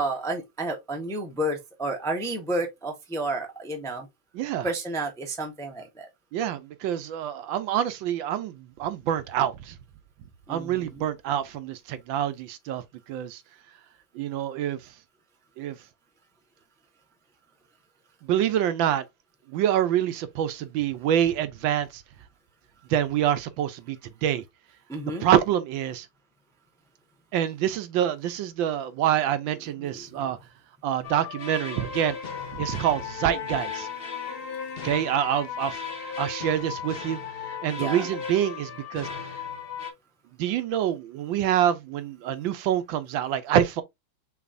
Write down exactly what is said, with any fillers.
uh, a, a, a new birth or a rebirth of your, you know, Yeah, personality, something like that. yeah, because uh, I'm honestly I'm I'm burnt out. I'm really Mm-hmm. burnt out from this technology stuff because you know if if believe it or not, we are really supposed to be way advanced than we are supposed to be today. The Mm-hmm. problem is, and this is the this is the why I mentioned this uh, uh, documentary again. It's called Zeitgeist. Okay, I, I'll, I'll I'll share this with you, and the Yeah. reason being is because do you know when we have when a new phone comes out like iPhone?